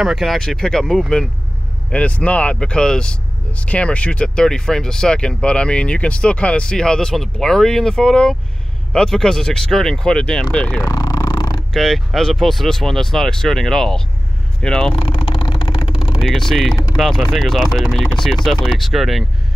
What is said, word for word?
camera can actually pick up movement, and it's not, because this camera shoots at thirty frames a second. But I mean, you can still kind of see how this one's blurry in the photo. That's because it's excurting quite a damn bit here, okay, as opposed to this one that's not excurting at all, you know. And you can see, bounce my fingers off it, I mean, you can see it's definitely excurting.